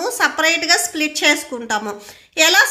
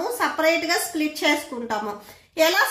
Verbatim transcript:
Separate గా split చేసుకుంటాము. ఎలా